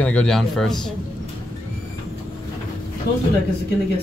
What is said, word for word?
gonna go down first. Don't do that because it's gonna get